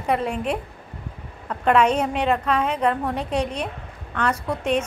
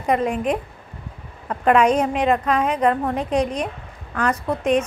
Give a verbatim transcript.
कर लेंगे। अब कढ़ाई हमने रखा है गर्म होने के लिए। आँच को तेज़